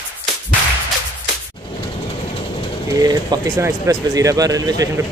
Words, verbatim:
ये Pakistan express Wazirabad railway station पे